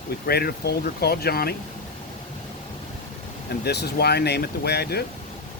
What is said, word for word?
We created a folder called Johnny, and this is why I name it the way I do.